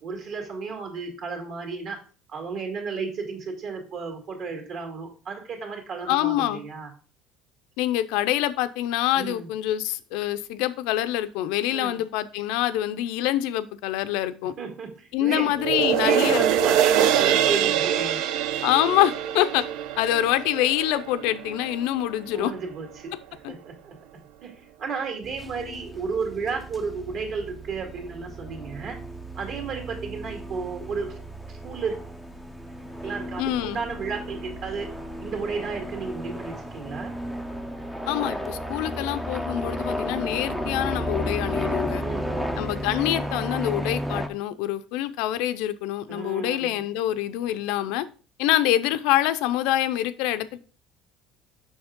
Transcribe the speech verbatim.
ஒரு சில சமயம் அது கலர் மாறி ஏன்னா, அவங்க என்னென்ன லைட் செட்டிங்ஸ் வச்சு அந்த ஃபோ ஃபோட்டோ எடுக்குறாங்களோ, அதுக்கேத்த மாரி கலரும் மாறும் ஆமா. இல்லையா? நீங்க கடையில பார்த்தீங்கன்னா, அது ம். கொஞ்சம் ஸ் அ சிகப்பு கலர்ல இருக்கும். வெளியில வந்து ம். பார்த்தீங்கன்னா, அது வந்து இளஞ்சிவப்பு கலர்ல இருக்கும். இந்த வே மாதிரி நெறைய வந்து பார்த்தீங்கன்னா புரியுது, புரியுது. ஆமா. அத ஒரு வாட்டி வெயில்ல போட்டு எடுத்தீங்கன்னா, இன்னும் முடிஞ்சிரும். முடிஞ்சு போச்சு. ஆனா, இதே மாரி ஒரு ஒரு விழாக்கு ஒரு உடைகள் இருக்கு அப்டின்னுலாம் சொன்னீங்க. அதே மாரி பார்த்தீங்கன்னா, இப்போ ஒரு ஸ்கூல் எல்லாம் இருக்கு. அதுக்கு ம். உண்டான விழாக்களுக்கு எதுக்காவது இந்த உடை தான் இருக்குன்னு நீங்க முடிவு பண்ணி வச்சிருக்கீங்களா? ஆமா. இப்போ ஸ்கூலுக்கெல்லாம் போகும்பொழுது பார்த்தீங்கன்னா, நேர்த்தியான நம்ம உடை அணியணுங்க. ம். நம்ம கண்ணியத்த வந்து அந்த உடை காட்டணும். ஒரு ஃபுல் கவரேஜ் இருக்கணும். நம்ம உடையில ம். எந்த ஒரு இதுவும் இல்லாம ஏன்னா, அந்த எதிர்கால சமுதாயம் இருக்கிற இடத்துக்கு